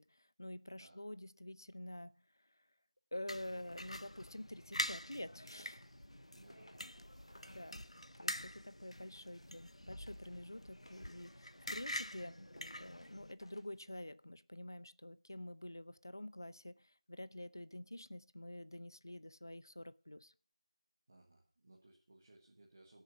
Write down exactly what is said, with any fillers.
Ну и прошло действительно, э, ну, допустим, тридцать пять лет. Да, то есть это такой большой, большой промежуток. И, в принципе, ну, это другой человек. Мы же понимаем, что кем мы были во втором классе, вряд ли эту идентичность мы донесли до своих сорок плюс. Ага. Ну, то есть, получается, нет и особо